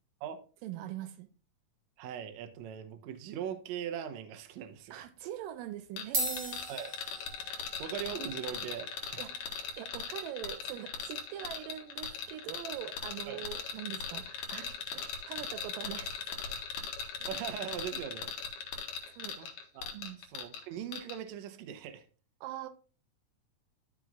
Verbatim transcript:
あ、そういうのあります？はい。えっとね、僕、二郎系ラーメンが好きなんですよ。あ、ジローなんですね。へえ。はい。わかります二郎系。いや、いや、わかる。その、知ってはいるんですけど、あはい。の、何ですか？あ、食べたことはないです。ですよね。そうだ。うあ、ん。そう。僕、ニンニクがめちゃめちゃ好きで。あ